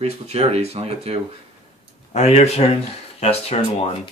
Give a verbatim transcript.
Graceful Charities, I only got two. Alright, your turn. That's turn one.